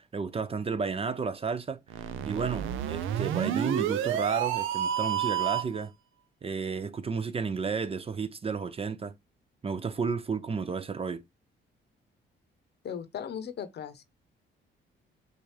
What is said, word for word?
le gusta bastante el vallenato, la salsa. Y bueno, este, por ahí tengo mis gustos raros, este, me gusta la música clásica, eh, escucho música en inglés, de esos hits de los ochenta. Me gusta full, full como todo ese rollo. ¿Te gusta la música clásica?